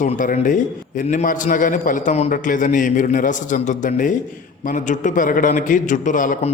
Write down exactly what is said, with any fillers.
ఉంటారండి. ఎన్ని మార్చినా కానీ ఫలితం ఉండట్లేదని మీరు నిరాశ చెందొద్దండి. మన జుట్టు పెరగడానికి, జుట్టు రాలకుండా